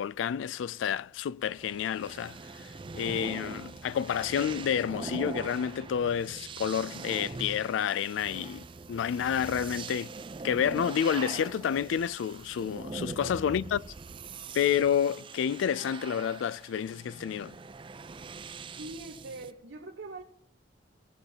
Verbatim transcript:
Volcán, eso está súper genial, o sea, eh, a comparación de Hermosillo, que realmente todo es color eh, tierra, arena y no hay nada realmente que ver, ¿no? Digo, el desierto también tiene su, su- sus cosas bonitas, pero qué interesante, la verdad, las experiencias que has tenido. Sí, este, yo creo que vale